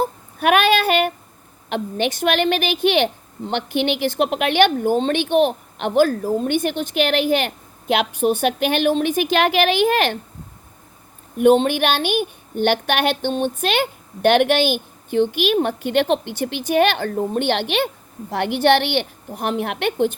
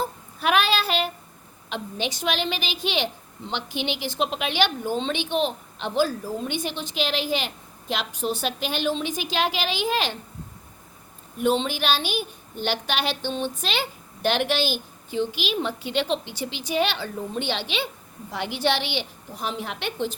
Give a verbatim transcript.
हराया है। अब नेक्स्ट वाले में देखिए, मक्खी ने किसको पकड़ लिया? अब लोमड़ी को। अब वो लोमड़ी से कुछ कह रही है। क्या आप सोच सकते हैं लोमड़ी से क्या कह रही है? लोमड़ी रानी, लगता है तुम मुझसे डर गई, क्योंकि मक्खी देखो पीछे पीछे है और लोमड़ी आगे भागी जा रही है। तो हम यहाँ पे कुछ